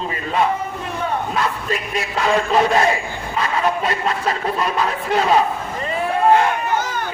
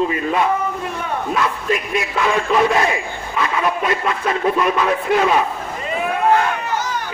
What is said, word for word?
নাস্তিক নিয়ে কালে চলবে আটানব্বই পার্সেন্ট মুসলমানের ছিল না।